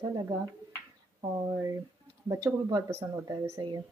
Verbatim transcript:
अच्छा लगा और बच्चों को भी बहुत पसंद होता है वैसे ये।